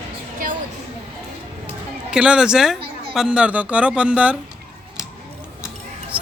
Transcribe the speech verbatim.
કેટલા થશે? પંદર. તો કરો પંદર.